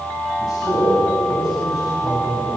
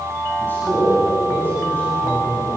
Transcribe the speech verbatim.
It's true, it is just about